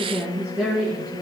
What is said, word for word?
Again, he's very into